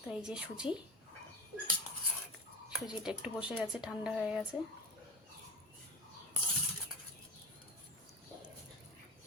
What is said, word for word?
তো এই যে সুজি, সুজিটা একটু বসে গেছে, ঠান্ডা হয়ে গেছে।